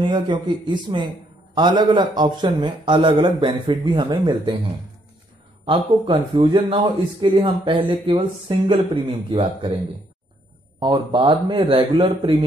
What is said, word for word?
क्योंकि इसमें अलग अलग ऑप्शन में अलग अलग बेनिफिट भी हमें मिलते हैं। आपको कंफ्यूजन ना हो इसके लिए हम पहले केवल सिंगल प्रीमियम की बात करेंगे और बाद में रेगुलर प्रीमियम